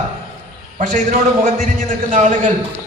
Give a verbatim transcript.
പക്ഷെ ഇതിനോട് മുഖം തിരിഞ്ഞു നിൽക്കുന്ന ആളുകൾ